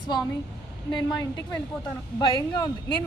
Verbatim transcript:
స్వామి, నేను మా ఇంటికి వెళ్ళిపోతాను. భయంగా ఉంది. నేను